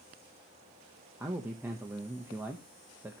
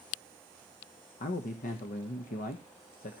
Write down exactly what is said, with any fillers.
I will be pantaloon if you like, but